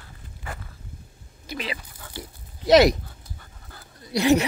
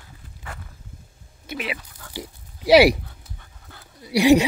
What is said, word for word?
Give me a... Yay!